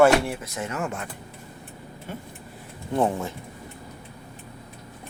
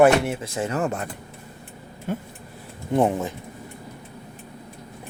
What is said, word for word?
ไปนี่ไปใส่เนาะบาทงงเลย